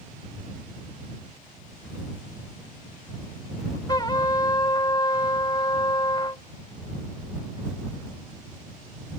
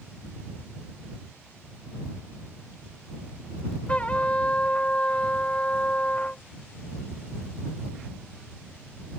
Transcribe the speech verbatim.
(no speech)